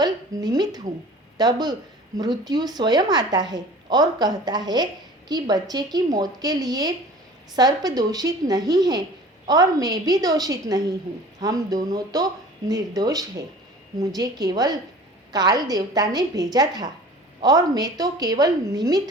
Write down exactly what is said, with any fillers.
केवल निमित्त हूँ। तब मृत्यु स्वयं आता है और कहता है कि बच्चे की मौत के लिए सर्प दोषित नहीं है और मैं भी दोषित नहीं हूँ। हम दोनों तो निर्दोष हैं। मुझे केवल काल देवता ने भेजा था और मैं तो केवल निमित्त